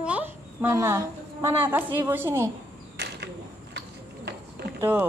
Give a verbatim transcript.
Mana? Mana? Kasih ibu sini. Tuh.